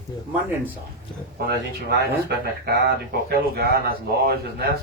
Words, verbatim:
Manensa. Quando a gente vai no supermercado, em qualquer lugar, nas lojas, né?